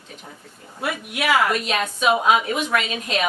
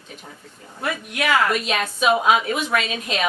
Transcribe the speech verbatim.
They trying to freak me out. But yeah. But yeah, so um, it was rain and hail.